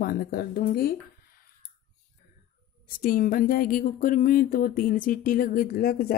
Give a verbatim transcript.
बंद कर दूंगी। स्टीम बन जाएगी कुकर में तो तीन सीटी लग लग जाए